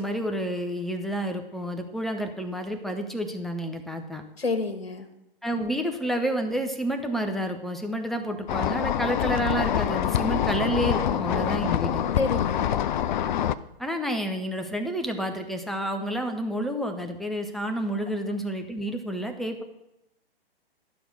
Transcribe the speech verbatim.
மாரி ஒரு இதுதான் இருக்கும். அது கூழாங்கற்கள் மாதிரி பதிச்சு வச்சிருந்தாங்க எங்க தாத்தா. சரிங்க. அ வீடு ஃபுல்லாவே வந்து சிமெண்ட் மாரி தான் இருக்கும். சிமெண்ட் தான் போட்டுருப்பாங்க. ஆனா கலர் கலராலாம் இருக்காது. அது சிமெண்ட் கலர்லேயே இருக்கும். அவ்வளோதான் எங்க வீடு. சரிங்க. ஆனா நான் எ என்னோட ஃப்ரெண்டு வீட்ல பார்த்துருக்கேன். சா அவங்கலாம் வந்து மொழுகுவாங்க. அது பேரு சாணம் மொழுகுறதுன்னு சொல்லிட்டு வீடு ஃபுல்லா தேய்ப்பா